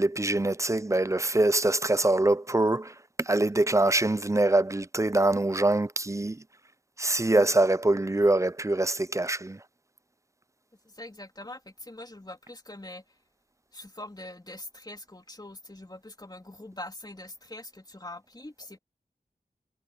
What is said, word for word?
l'épigénétique, ben, le fait, ce stresseur-là peut aller déclencher une vulnérabilité dans nos gènes qui, si ça n'aurait pas eu lieu, aurait pu rester caché. C'est ça exactement. Fait que, moi, je le vois plus comme euh, sous forme de, de stress qu'autre chose. T'sais, je le vois plus comme un gros bassin de stress que tu remplis. Puis c'est